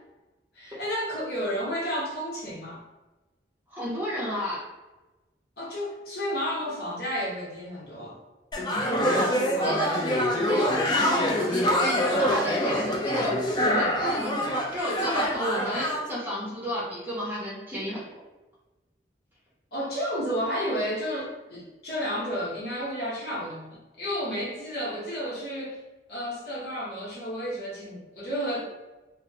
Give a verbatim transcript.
哎，那可有人会这样通勤吗？很多人啊。哦，就所以马尔默房价也会低很多。是马尔默是所有的这样只有我们世界最高的我们的房租都要比哥本哈根便宜很多。哦，这样子，我还以为就这两者应该物价差不多呢，因为我没记得，我记得我去呃斯德哥尔摩的时候，我也觉得挺，我觉得和